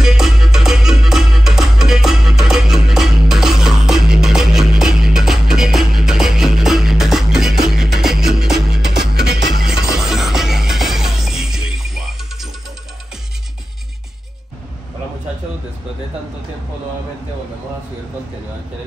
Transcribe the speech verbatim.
Hola muchachos, después de tanto tiempo nuevamente volvemos a subir contenido aquí en el